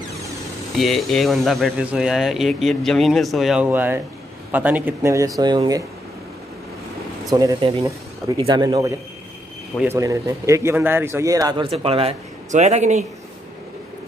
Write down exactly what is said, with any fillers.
ये एक बंदा बेड पे सोया है, एक ये ज़मीन में सोया हुआ है। पता नहीं कितने बजे सोए होंगे, सोने देते हैं अभी ने। अभी एग्जाम है नौ बजे, थोड़ी सोने देते हैं। एक ये बंदा है, ये रात भर से पढ़ रहा है। सोया था कि नहीं?